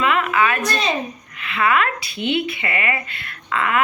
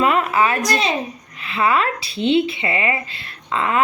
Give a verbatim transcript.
माँ आज हाँ ठीक है। आ